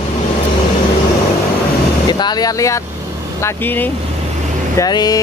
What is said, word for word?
Kita lihat-lihat lagi nih dari